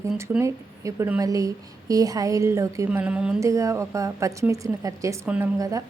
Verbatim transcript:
వేయించుకుని ఇప్పుడు మళ్ళీ ఈ ఆయిల్లోకి మనము ముందుగా ఒక పచ్చిమిర్చిని కట్ చేసుకున్నాం కదా,